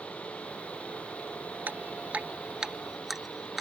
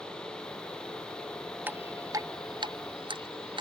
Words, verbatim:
(no speech)